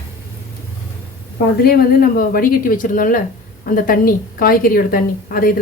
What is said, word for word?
இப்போ அதிலே வந்து நம்ம வடிகட்டி வச்சுருந்தோம்ல அந்த தண்ணி, காய்கறியோட தண்ணி, அதை இதில்